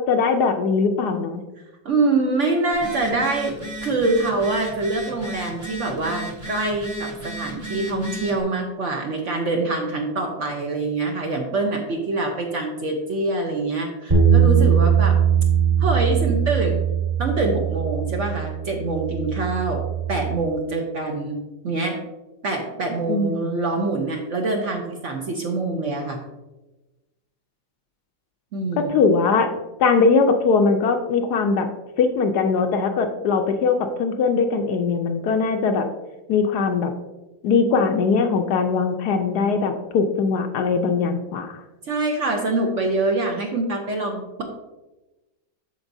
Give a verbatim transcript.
จะได้แบบนี้หรือเปล่านะอืมไม่น่าจะได้คือเขาอะจะเลือกโรงแรมที่แบบว่าใกล้กับสถานที่ท่องเที่ยวมากกว่าในการเดินทางครั้งต่อไปอะไรเงี้ยค่ะอย่างเปิ้ลอะปีที่แล้วไปจางเจียเจี้ยอะไรเงี้ยก็รู้สึกว่าแบบเฮ้ยฉันตื่นต้องตื่นหกโมงใช่ป่ะคะเจ็ดโมงกินข้าวแปดโมงเจอกันเนี้ยแปดแปดโมงล้อหมุนเนี่ยแล้วเดินทางที่สามสี่ชั่วโมงเลยอะค่ะอืมก็ถือว่าการไปเที่ยวกับทัวร์มันก็มีความแบบฟิกเหมือนกันเนอะแต่ถ้าเกิดเราไปเที่ยวกับเพื่อนๆด้วยกันเองเนี่ยมันก็น่าจะแบบมีความแบบดีกว่าในแง่ของการวางแผนได้แบบถูกจังหวะอะไรบางอย่างกว่าใช่ค่ะสนุกไปเยอะอยากให้คุณตั๊กได้ลอง